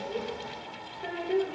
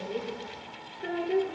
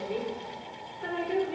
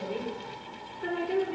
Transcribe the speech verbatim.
But I don't